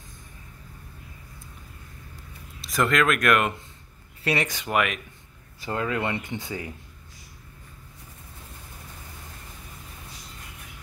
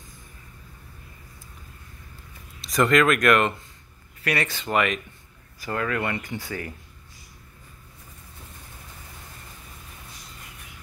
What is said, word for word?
So here we go, Phoenix flight, so everyone can see.